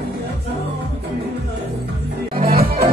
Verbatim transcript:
(no speech)